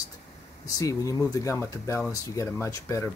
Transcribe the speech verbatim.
You see, when you move the gun with the balance, you get a much better